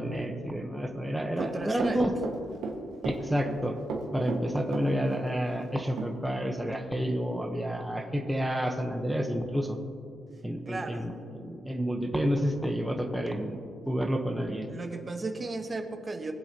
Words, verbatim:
y demás, ¿no? Era, era, era algo exacto. Para empezar, también había uh, Age of Empires, había Halo, había G T A, San Andreas, incluso en, claro. en, en, en multiplayer. No sé si te llegó a tocar en jugarlo con alguien. Lo que pasa es que en esa época yo